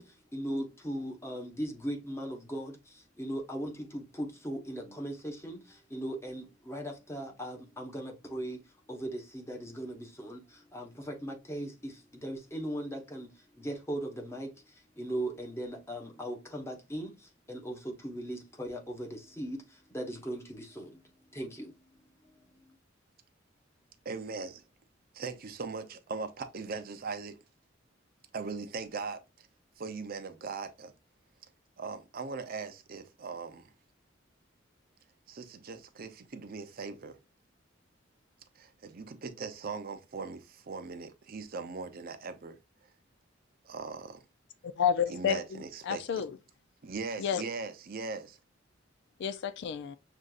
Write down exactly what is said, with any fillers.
you know, to um, this great man of God, you know, I want you to put so in the comment section, you know, and right after um, I'm going to pray over the seed that is going to be sown. Um, Prophet Matthias, if there is anyone that can get hold of the mic, you know, and then um, I will come back in and also to release prayer over the seed that is going to be sown. Thank you. Amen. Thank you so much, um, Evangelist Isaac. I really thank God for you, man of God. Uh, um, I want to ask if, um, Sister Jessica, if you could do me a favor. If you could put that song on for me for a minute. He's done more than I ever uh, imagined, expected. Absolutely. Yes, yes, yes, yes. Yes, I can.